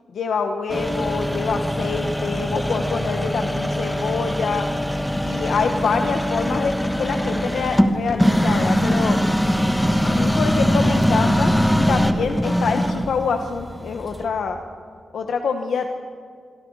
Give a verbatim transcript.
lleva huevo, lleva aceite, no puedo ponerle también cebolla. Y hay varias formas de que la gente realiza, pero a mí, por ejemplo, me encanta. También está el chipa guazú, es otra, otra comida